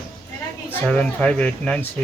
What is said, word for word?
seven five eight nine six